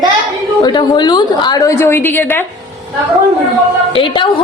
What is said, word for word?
ওইটা হলুদ, আর ওই যে ওইদিকে দেখ এইটাও